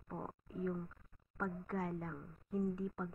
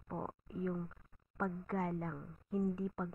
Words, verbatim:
po yung paggalang, hindi pag